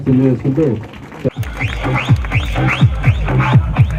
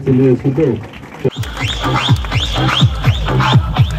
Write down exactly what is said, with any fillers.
Señor escritor.